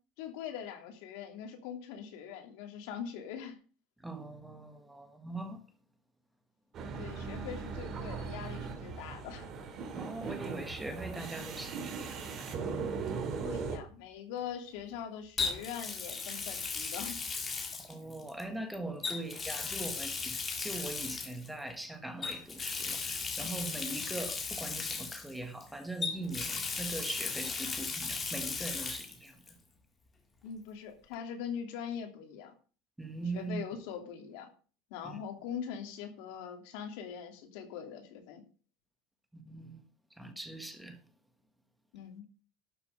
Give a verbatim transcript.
最贵的两个学院，一个是工程学院，一个是商学院。哦。对，学费是最贵的，压力是最大的。哦，我以为学费大家都是一样。不一样，每一个学校的学院也分等级的。哦，哎，那跟我们不一样，就我们就我以前在香港那里读书，然后每一个不管你什么科也好，反正一年那个学费是不一样，每一个人都是一样的。嗯，不是，它是根据专业不一样，嗯，学费有所不一样。然后工程系和商学院是最贵的学费。嗯，长知识。嗯。